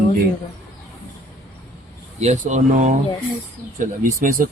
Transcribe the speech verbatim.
जी, yes और no? Yes. चलो इसमें से